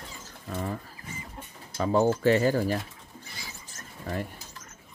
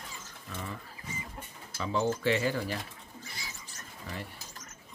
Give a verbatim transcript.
Đó, bám báu ok hết rồi nha. Đấy.